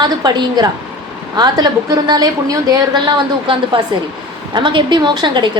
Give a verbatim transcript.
அது படிங்கிறான். ஆற்றுல புக்கு இருந்தாலே புண்ணியம், தேவர்கள்லாம் வந்து உட்காந்துப்பா. சரி, நமக்கு எப்படி மோட்சம் கிடைக்கும்?